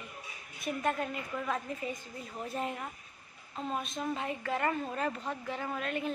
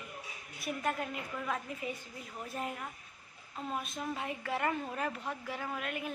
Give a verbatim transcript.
चिंता करने की कोई बात नहीं, फेस रिवील हो जाएगा। और मौसम भाई गर्म हो रहा है, बहुत गर्म हो रहा है, लेकिन